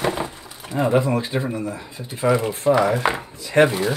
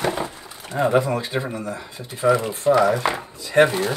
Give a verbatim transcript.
Oh, definitely looks different than the fifty-five oh five. It's heavier.